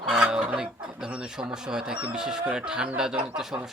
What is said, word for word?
অনেক ধরনের সমস্যা হয়ে থাকে, বিশেষ করে ঠান্ডাজনিত সমস্যা